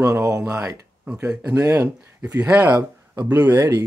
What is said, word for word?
run all night. Okay, and then if you have a Blue Eddy